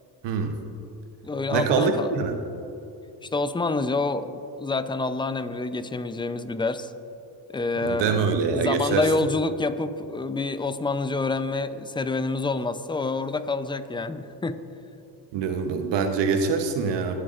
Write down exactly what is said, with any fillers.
Hmm. Öyle Ne alttan kaldı ki bir kaldı. tane? İşte Osmanlıca o zaten Allah'ın emri geçemeyeceğimiz bir ders. Ee, Deme öyle ya, Zamanda geçersin. yolculuk yapıp e, bir Osmanlıca öğrenme serüvenimiz olmazsa o orada kalacak yani. Bence geçersin ya.